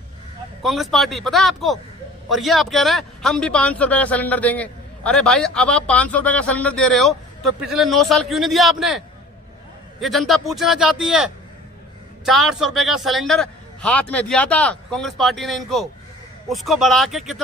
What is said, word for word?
Congress party, पता है आपको। और ये आप कह रहे हैं हम भी पांच सौ रुपए का सिलेंडर देंगे। अरे भाई, अब आप पांच सौ रुपए का सिलेंडर दे रहे हो तो पिछले नौ साल क्यों नहीं दिया आपने? ये जनता पूछना चाहती है। चार सौ रुपए का सिलेंडर हाथ में दिया था कांग्रेस पार्टी ने इनको, उसको बढ़ा के कितना